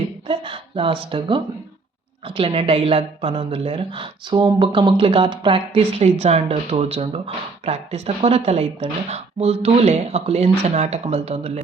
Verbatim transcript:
ಇತ್ತೆ ಲಾಸ್ಟಿಗೆ ಅಕ್ಲೆನೆ ಡೈಲಾಗ್ ಪನೊಂದುಲ್ಲೆರ್ ಸೋಮ್ ಬೊಕ್ಕ ಮಕ್ಳಿಗೆ ಆತ್ ಪ್ರಾಕ್ಟೀಸ್ಲ ಇಜ್ಜಾಂಡ್ ತೋಜುಂಡು ಪ್ರಾಕ್ಟೀಸ್ ದ ಕೊರತೆಲ ಇತ್ತಂಡು ಮುಲ್ತೂಲೆ ಅಕುಲು ಎಂಚ ನಾಟಕ ಮಲ್ತೊಂದುಲ್ಲೆರ್.